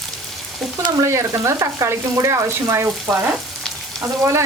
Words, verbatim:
ഉപ്പ് നമ്മൾ ചേർക്കുന്നത് തക്കാളിക്കും കൂടി ആവശ്യമായ ഉപ്പാണ്. അതുപോലെ